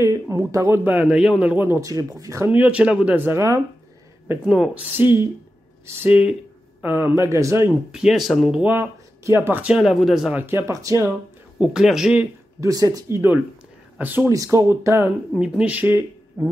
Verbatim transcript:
Mutarot ba'anaya, on a le droit d'en tirer profit. Chanuyot shel avoda zara. Maintenant, si c'est un magasin, une pièce, un endroit qui appartient à l'avoda zara, qui appartient hein, au clergé de cette idole. Asur liskor otan mipne she